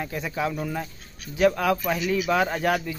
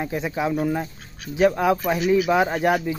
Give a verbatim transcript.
कैसे काम ढूंढना है। जब आप पहली बार आज़ाद